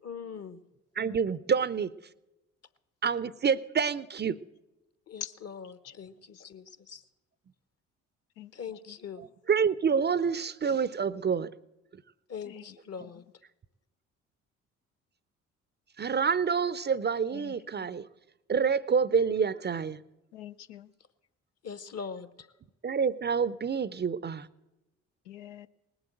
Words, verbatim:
Mm. And you've done it. And we say thank you. Yes, Lord. Thank you, Jesus. Thank, thank you. you. Thank you, Holy Spirit of God. Thank, thank you, Lord. Rando sevai kai reko beliataya. Thank you. Yes, Lord. That is how big you are. Yeah.